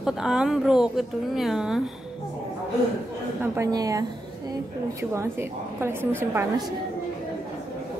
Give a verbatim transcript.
Takut ambruk itunya lampanya ya. Eh, lucu banget sih koleksi musim panas.